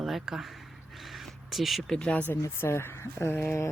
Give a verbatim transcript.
Лека. Ці, що підв'язані, це е,